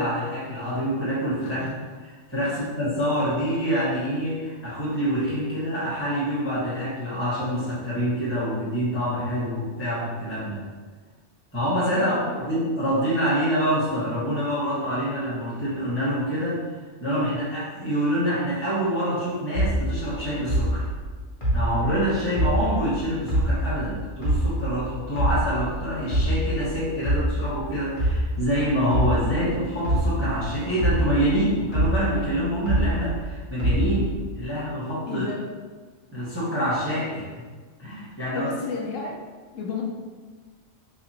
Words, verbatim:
عليك العظيم ممكن آكل فراخ فراخ ستة صور دي يعني إيه، آخد لي وركين كده أحلي بيهم بعد الأكل آه، عشان مسكرين كده ومدين طعم حلو وبتاع والكلام ده. فهم ساعتها ردين ردين علينا بقى واستغربونا بقى وردوا علينا لما قلت لهم قلنا لهم كده، قلنا لهم احنا يقولوا لنا احنا اول مره نشوف ناس بتشرب شاي بسكر. احنا عمرنا الشاي ما عمره يتشرب بسكر ابدا، تحطوا له السكر ولا تحطوا عسل ولا تحطوا الشاي كده سك لازم تشربه كده زي ما هو. ازاي تحطوا سكر على الشاي؟ ايه ده انتوا مجانين؟ كانوا بقى بيكلمونا ان احنا مجانين اللي احنا بنحط السكر على الشاي يعني. بس يعني يبقى